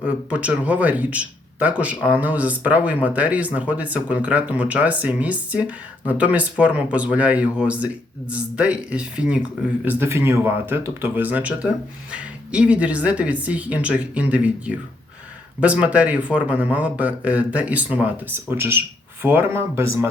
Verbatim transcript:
почергова річ. Також ангел за справою матерії знаходиться в конкретному часі і місці, натомість форма дозволяє його здефініювати, тобто визначити, і відрізнити від всіх інших індивідів. Без матерії форма не мала б де існуватися. Отже ж, форма без матерії